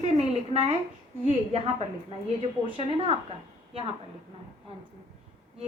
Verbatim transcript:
से नहीं लिखना है, ये यहाँ पर लिखना है, ये जो पोर्शन है ना आपका यहाँ पर लिखना है एंड से।